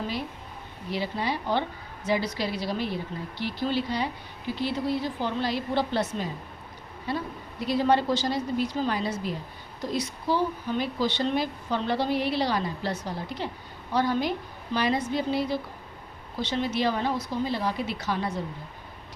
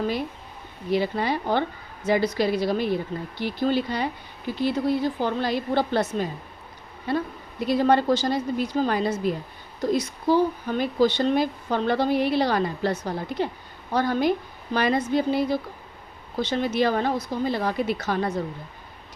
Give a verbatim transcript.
में ये रखना है और जेड स्क्वायर की जगह में ये रखना है। कि क्यों लिखा है, क्योंकि ये देखो ये जो फॉर्मूला ये पूरा प्लस में है है ना, लेकिन जो हमारे क्वेश्चन है इसके बीच में माइनस भी है, तो इसको हमें क्वेश्चन में फॉर्मूला तो हमें यही लगाना है प्लस वाला, ठीक है, और हमें माइनस भी अपने जो क्वेश्चन में दिया हुआ है ना उसको हमें लगा के दिखाना ज़रूर है।